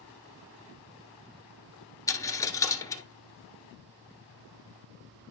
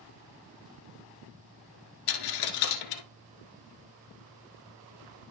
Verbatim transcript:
(no speech)